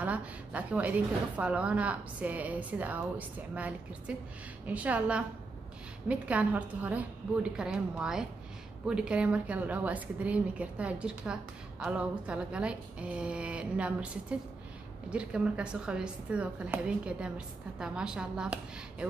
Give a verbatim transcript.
laakiin waa idinkaga faaloona sida aa u isticmaali kartid insha Allah. midkaan horta hore body cream waaye. body cream marka la dhaho waa iska dareemi kartaa jirka loogu talagalay ee naamursatid jirka markaas oo qabeysatid oo kala habeenkii daamursata ma sha Allah